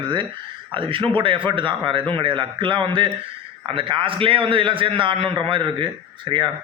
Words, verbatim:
அது விஷ்ணு போட்ட எஃபர்ட் தான், வேறு எதுவும் கிடையாது. லக்குலாம் வந்து அந்த டாஸ்க்லேயே வந்து எல்லாம் சேர்ந்து ஆடணுன்ற மாதிரி இருக்குது. சரியா?